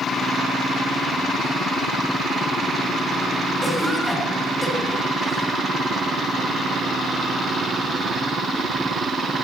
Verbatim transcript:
(no speech)